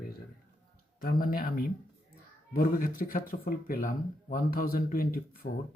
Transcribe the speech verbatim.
হয়ে যাবে। তার মানে আমি বর্গক্ষেত্রের ক্ষেত্রফল পেলাম ওয়ান থাউজেন্ড টোয়েন্টি ফোর